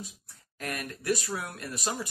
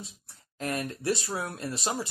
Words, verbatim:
And this room in the summertime